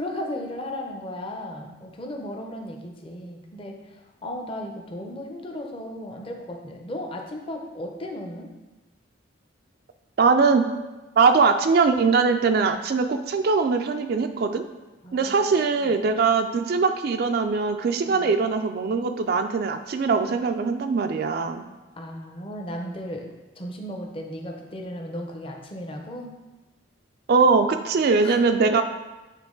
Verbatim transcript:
들어가서 일을 하라는 거야. 뭐 돈은 벌어오란 얘기지. 근데 아우 나 이거 너무 힘들어서 안 될 것 같은데. 너 아침밥 어때 너는? 나는, 나도 아침형 인간일 때는 아침을 꼭 챙겨 먹는 편이긴 했거든? 근데 사실 내가 늦지막히 일어나면 그 시간에 일어나서 먹는 것도 나한테는 아침이라고 생각을 한단 말이야. 아, 남들 점심 먹을 때 네가 그때 일어나면 넌 그게 아침이라고? 어, 그치. 왜냐면 내가